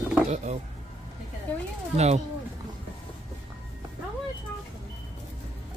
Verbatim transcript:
Uh-oh. No.